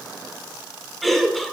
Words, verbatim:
(no speech)